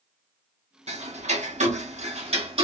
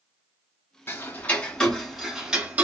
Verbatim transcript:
(no speech)